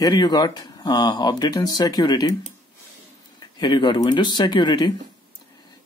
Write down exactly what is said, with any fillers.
Here you got uh, update and security. Here you got Windows security.